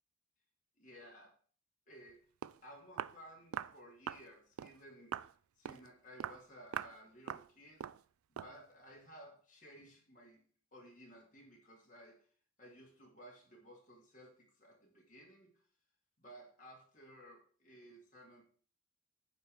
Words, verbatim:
Yeah, uh, I'm a fan for years, even since I was a, a little kid. But I have changed my original team because I I used to watch the Boston Celtics at the beginning, but after uh, San